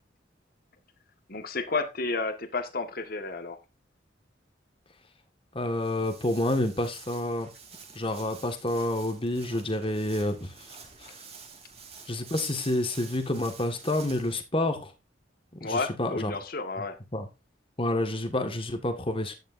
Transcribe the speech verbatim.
Donc c'est quoi tes, euh, tes passe-temps préférés alors? Euh, pour moi, mes passe-temps, genre euh, passe-temps hobby, je dirais, euh, je sais pas si c'est c'est vu comme un passe-temps, mais le sport, je Ouais, suis pas, oui, bien genre, sûr, ouais, je ouais. suis pas. Voilà, je suis pas, je suis pas professionnel.